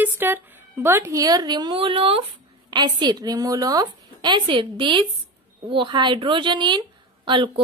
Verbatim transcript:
ester. But here removal of acid, removal of acid. This hydrogen in alcohol.